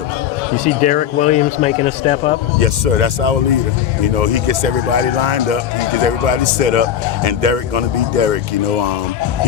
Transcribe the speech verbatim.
You see Derek Williams making a step up? Yes, sir. That's our leader. You know, he gets everybody lined up. He gets everybody set up. And Derek going to be Derek, you know. Um,